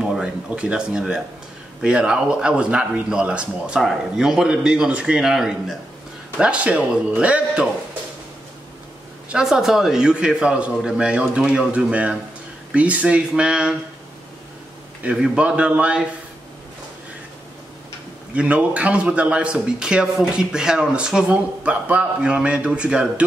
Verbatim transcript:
All right, okay, that's the end of that. But yeah, I, I was not reading all that small. Sorry, if you don't put it big on the screen, I ain't reading that. That shit was lit though. Shouts out to all the U K fellas over there, man. Y'all doing y'all do, man. Be safe, man. If you about that life, you know what comes with that life, so be careful. Keep your head on the swivel. Bop, bop, you know what I mean? Do what you gotta do.